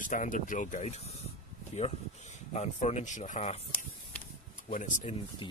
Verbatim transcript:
standard drill guide here, and for an inch and a half when it's in the